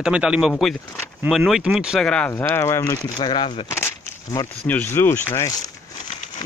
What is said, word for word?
Também está ali uma coisa, uma noite muito sagrada. Ah, é uma noite muito sagrada. A morte do Senhor Jesus, não é?